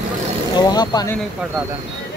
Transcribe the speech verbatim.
और वहाँ पानी नहीं पड़ रहा था।